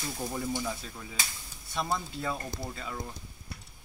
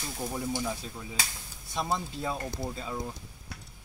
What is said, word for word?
tu ko bole mon ase kole saman biya opor te aro